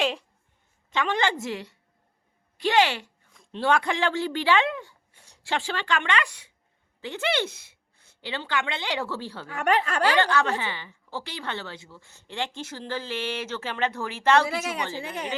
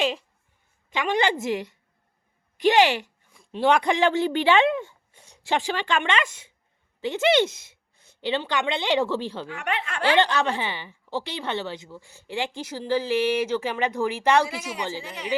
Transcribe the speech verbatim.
কেমন লাগছে? কিরে নোয়াখাল্লা বলি বিড়াল সবসময় কামড়াস, দেখেছিস? এরকম কামড়ালে এরকমই হবে। আবার হ্যাঁ, ওকেই ভালোবাসবো। এরা কি সুন্দর লেজ, ওকে আমরা ধরি তাও কিছু বলে না।